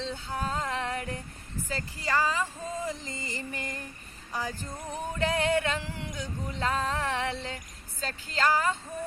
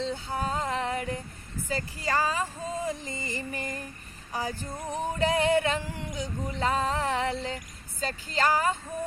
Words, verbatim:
हाड़ सखिया होली में आजूड़े रंग गुलाल सखिया हो